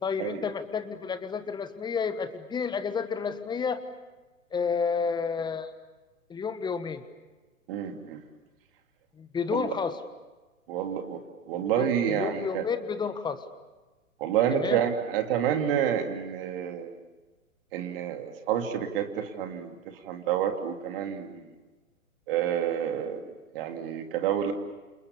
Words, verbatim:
طيب انت محتاجني في الاجازات الرسميه، يبقى تديني الاجازات الرسميه آه اليوم بيومين بدون خصم. والله والله يعني اليوم بيومين بدون خصم. والله انا اتمنى ان ان اصحاب الشركات تفهم تفهم دوت، وكمان آه يعني كدوله